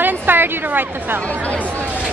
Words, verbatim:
What inspired you to write the film?